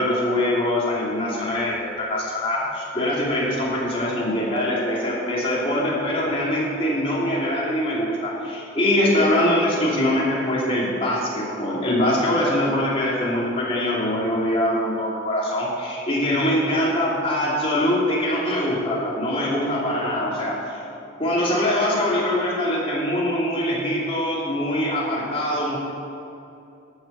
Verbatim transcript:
los juegos a nivel nacional e internacional. Veo las diferentes competiciones mundiales de ese, de ese deporte, pero realmente no me agrada ni me gusta. Y estoy hablando exclusivamente pues del básquetbol. El básquetbol es un deporte que desde muy pequeño lo voy a odiar con todo mi corazón y que no me encanta absolutamente, que no me gusta, no me gusta para nada. O sea, cuando se habla de básquetbol, yo creo que está desde muy, muy, muy lejitos, muy apartados.